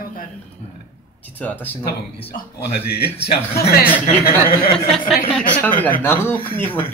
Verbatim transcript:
実は私の多分同じシャムシャムが何億人も